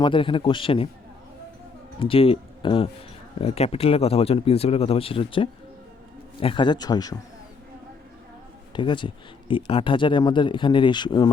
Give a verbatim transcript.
আমাদের এখানে কোশ্চেনে যে ক্যাপিটালের কথা বলছে মানে প্রিন্সিপালের কথা বলছে সেটা হচ্ছে এক হাজার ছয়শো, ঠিক আছে। এই আট হাজারে আমাদের এখানে রেশিও